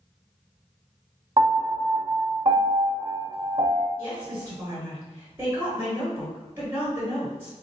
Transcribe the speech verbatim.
Yes, Mister Barnard, they got my notebook, but not the notes.